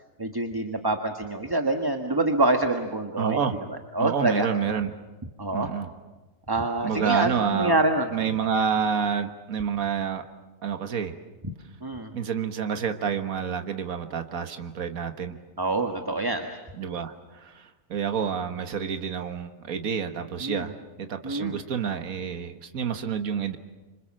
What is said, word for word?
Medyo hindi napapansin yung isa, ganyan. Dumating ba kayo sa gano'ng punto o Oo. hindi naman? Oo, Oo, talaga? meron, meron. Oo? Mm. Ah, Kumbaga sige nga, ano, anong ah, nangyari nun? may mga may mga ano kasi, Mm. minsan-minsan kasi tayong mga lalaki 'di ba matataas yung pride natin. Oo, totoo yan. 'Di ba? Eh, ako, ah, may sarili din akong ideya tapos siya, Hmm. eh, tapos yung Hmm. gusto na, eh, gusto niya masunod yung ide